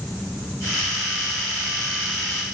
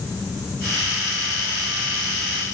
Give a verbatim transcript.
(no speech)